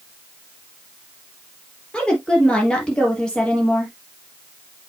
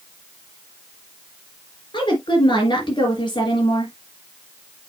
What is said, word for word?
I have a good mind not to go with her set anymore.